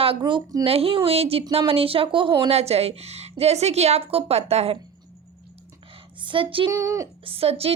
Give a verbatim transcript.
जागरूक नहीं हुई जितना मनीषा को होना चाहिए। जैसे कि आपको पता है सचिन सचिन